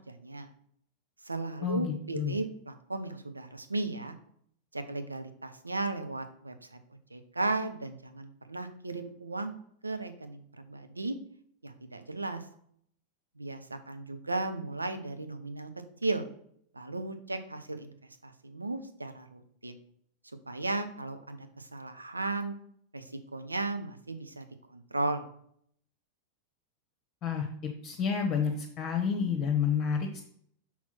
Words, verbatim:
Oh Selalu gitu. pilih platform yang sudah resmi ya. Cek legalitasnya lewat website O J K dan jangan pernah kirim uang ke rekening pribadi yang tidak jelas. Biasakan juga mulai dari nominal kecil, lalu cek hasil investasimu secara rutin. Supaya kalau ada kesalahan, resikonya masih bisa dikontrol. Wah, tipsnya banyak sekali nih dan menarik